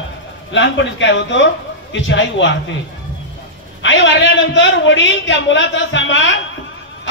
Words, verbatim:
लहानपणीच काय होतं, त्याची आई वारते. आई वारल्यानंतर वडील त्या मुलाचा सांभाळ